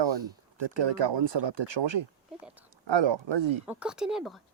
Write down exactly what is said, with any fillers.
Peut-être qu'avec Aaron, ça va peut-être changer. Peut-être. Alors, vas-y. Encore ténèbres.